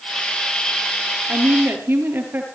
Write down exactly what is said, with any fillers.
I mean, the human effect